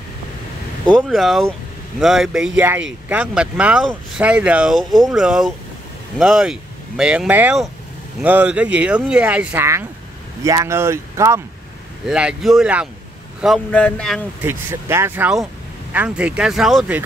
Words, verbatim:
Uống rượu, người bị dày các mạch máu, say rượu, uống rượu. Người miệng méo, người có dị ứng với hải sản, và người không là vui lòng không nên ăn thịt cá sấu. Ăn thịt cá sấu thì